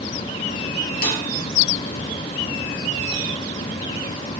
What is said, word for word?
(no speech)